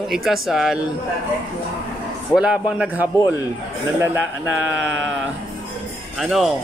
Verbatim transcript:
ikasal, wala bang naghabol na, lala, na ano